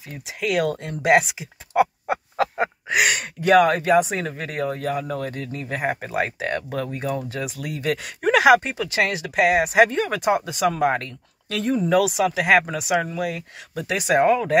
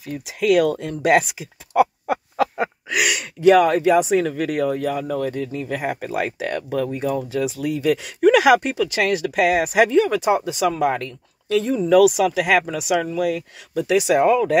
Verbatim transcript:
you tell in basketball. Y'all, if y'all seen the video, y'all know it didn't even happen like that. But we gonna just leave it. You know how people change the past? Have you ever talked to somebody and you know something happened a certain way, but they say, oh, that